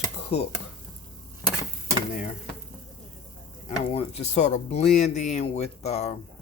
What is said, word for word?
to cook in there. And I want it to sort of blend in with uh,